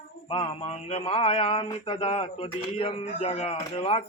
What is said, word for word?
मामाङ्गमायामि तदा त्वदीयं जगादवाक्